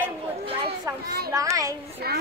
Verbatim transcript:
I would like some slime.